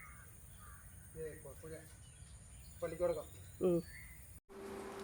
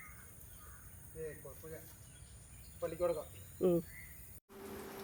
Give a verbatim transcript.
പള്ളിക്കോടക്കം